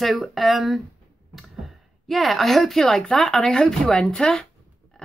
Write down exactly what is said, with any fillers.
So, um, yeah, I hope you like that, and I hope you enter.